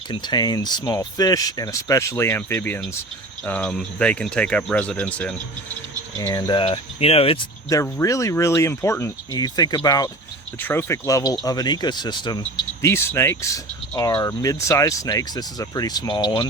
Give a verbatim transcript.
contains small fish, and especially amphibians, um, they can take up residence in. And uh, you know, it's they're really, really important. You think about the trophic level of an ecosystem. These snakes are mid-sized snakes. This is a pretty small one.